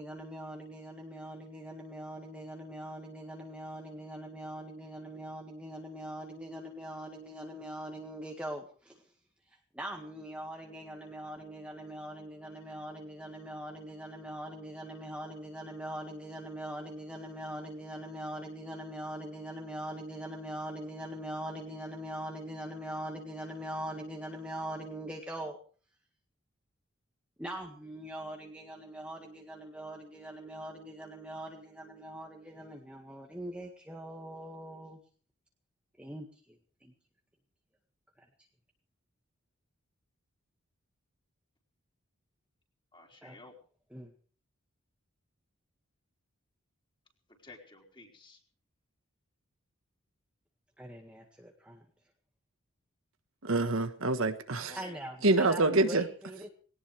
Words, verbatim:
gonna meowing gonna meowing gonna meowing gonna meowing gonna meowing gonna meowing gonna meowing gonna meowing gonna meowing gonna meowing go. Nam yawning on the meowing on the meowing on the meowing on the meowing on the meowing on the meowing on the meowing on the meowing on the meowing on the meowing on the meowing on the meowing on the meowing on the meowing on the meowing on the meowing on the meowing on the meowing go. Nam yawning on the meowing on the meowing on the meowing on the meowing on the meowing on the meowing go. Thank you, thank you, thank you. Gratitude. Ashayo. Uh, mm. Protect your peace. I didn't answer the prompt. Uh huh. I was like, I know. you know, I was gonna get you.